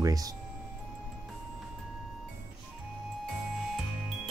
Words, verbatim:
guys.